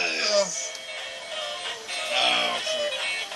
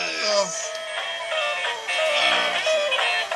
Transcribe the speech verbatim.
Oh.